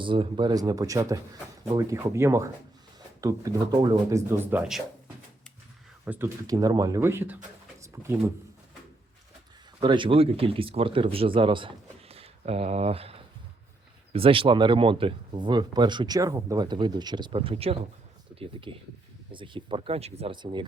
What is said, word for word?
З березня почати в великих об'ємах тут підготовлюватись до здачі. Ось тут такий нормальний вихід, спокійний. До речі, велика кількість квартир вже зараз е- зайшла на ремонти в першу чергу. Давайте вийду через першу чергу. Тут є такий захід-парканчик, зараз він як